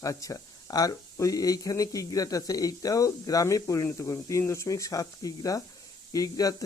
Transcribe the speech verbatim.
আচ্ছা, আর ওই এইখানে কিগ্রাটা আছে, এইটাও গ্রামে পরিণত করবেন, তিন দশমিক সাত কিগ্রা কিগ্রা